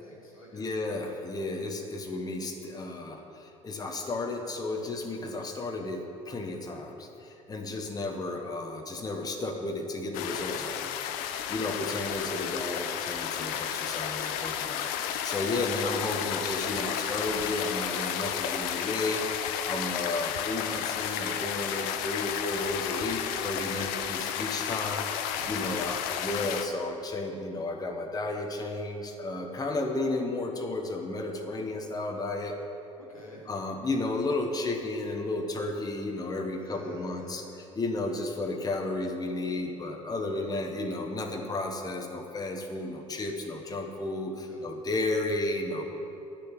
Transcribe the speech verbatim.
Yeah, yeah, it's it's with me. st- Uh, it's I started, so it's just me because I started it plenty of times and just never, uh, just never stuck with it to get the results. You know, pertaining to the diet, pertaining to the exercise, working out. So yeah, man, I'm hoping to just, you know, I started it. I'm not doing nothing every day. I'm uh, food hunting. I'm doing it three or four days a week, thirty minutes each, each time. You know, I, yeah. So I'm changing. You know, I got my diet changed. Uh, kind of leaning more towards a Mediterranean style diet. Um, you know, a little chicken and a little turkey, you know, every couple months, you know, just for the calories we need. But other than that, you know, nothing processed, no fast food, no chips, no junk food, no dairy, no